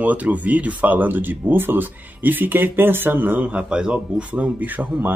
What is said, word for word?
um outro vídeo falando de búfalos e fiquei pensando, não, rapaz, ó, búfalo é um bicho arrumado.